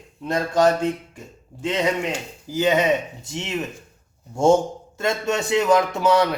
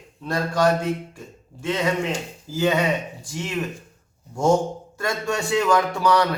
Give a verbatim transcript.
नरकादिक देह में यह जीव भोक्तृत्व से वर्तमान